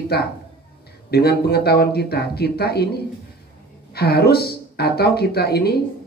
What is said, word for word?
kita, dengan pengetahuan kita, kita ini harus atau kita ini